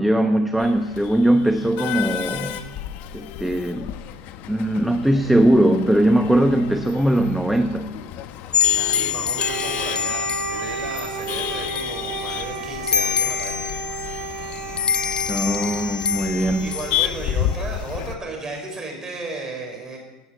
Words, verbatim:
lleva muchos años. Según yo empezó como... Este, no estoy seguro, pero yo me acuerdo que empezó como en los noventa. Sí, más o menos como por allá. Tiene la C D R como más de quince años al aire. No, muy bien. Igual, bueno, y otra, otra, pero ya es diferente.